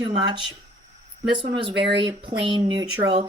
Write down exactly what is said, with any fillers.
too much. This one was very plain neutral.